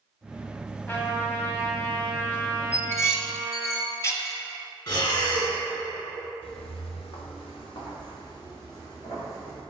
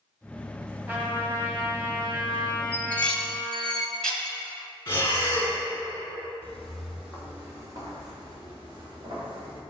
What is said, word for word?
(no speech)